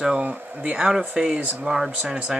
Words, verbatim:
So the out-of-phase large sinusitis